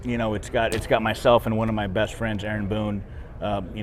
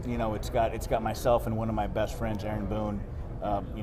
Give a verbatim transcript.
You know, it's got it's got myself and one of my best friends, Aaron Boone. Uh,